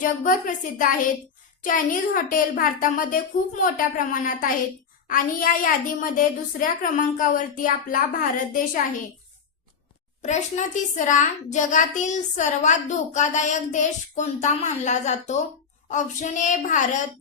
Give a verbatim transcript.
जगभर प्रसिद्ध आहेत। चायनीज हॉटेल भारतामध्ये खूप मोठ्या प्रमाणात आहेत आणि या यादीमध्ये दुसऱ्या क्रमांकावरती आपला भारत देश आहे। प्रश्न तिसरा, जगातील सर्वात धोकादायक देश कोणता मानला जातो? Option A Bharat,